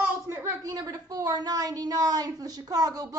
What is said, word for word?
Ultimate rookie number to four ninety-nine for the Chicago Blackhawks.